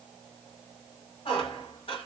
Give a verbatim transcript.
(no speech)